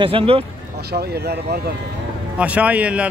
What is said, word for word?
seksen dört. Aşağı yerleri var kardeş. Aşağı yerler